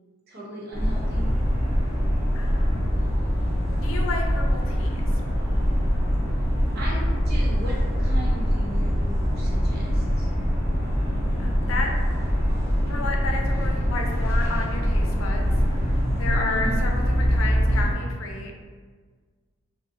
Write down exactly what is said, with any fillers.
totally unhealthy. Do you like herbal teas? I do. What kind do you suggest? That, that answer relies more on your taste buds. There are several different kinds, caffeine free.